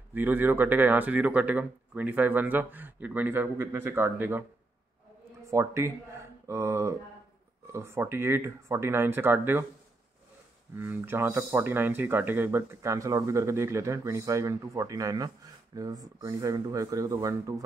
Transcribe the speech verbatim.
Zero zero कटेगा, यहाँ से जीरो कटेगा, ट्वेंटी फाइव वन ज़ा, ये ट्वेंटी फाइव को कितने से काट देगा, forty forty eight forty nine से काट देगा, जहाँ तक फोर्टी नाइन से ही काटेगा। एक बार कैंसिल आउट भी करके देख लेते हैं। Twenty five into forty nine ना, ट्वेंटी फाइव इंटू फाइव करेगा तो वन टू